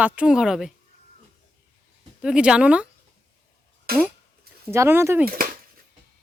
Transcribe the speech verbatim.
Bathroom ঘর হবে। তুমি কি জানো না? হুম, জানো না তুমি?